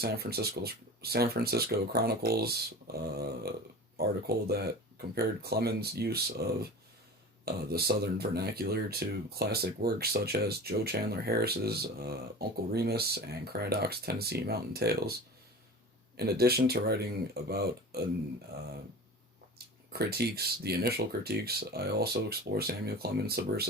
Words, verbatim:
San Francisco San Francisco Chronicles uh, article that compared Clemens' use of uh, the Southern vernacular to classic works such as Joe Chandler Harris's uh, Uncle Remus and Craddock's Tennessee Mountain Tales. In addition to writing about an, uh, critiques, the initial critiques, I also explore Samuel Clemens' subversive